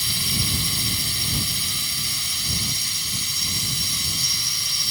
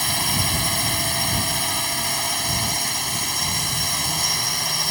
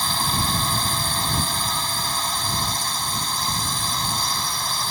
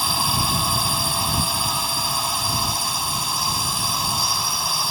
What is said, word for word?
(no speech)